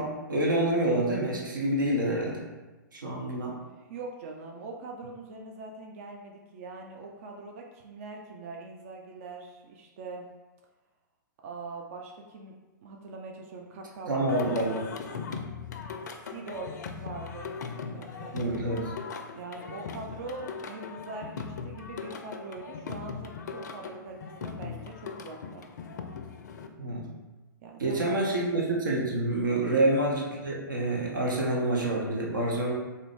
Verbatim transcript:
Öyle oynamıyor ama değil mi? Eskisi gibi değiller herhalde şu anda. Yok canım, o kadronun üzerine zaten gelmedi ki. Yani o kadroda kimler kimler, Inzaghi'ler işte, aa, başka kim hatırlamaya çalışıyorum. Kaka Tam vardı. varlarla. Seedorf vardı. Evet, evet. Yani o kadro yıldızlar geçtiği gibi bir kadroydu. Şu an tabii ki o kadro kalitesinden bence çok uzakta. Evet. Yani Geçen maç ilk maçını seyrettim. Real Madrid e, Arsenal maçı vardı. Bir de Barcelona